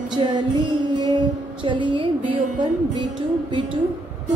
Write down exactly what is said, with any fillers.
चलिए चलिए be open B to be to